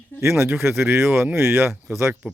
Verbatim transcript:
І Надюха Сергійова, ну і я, козак по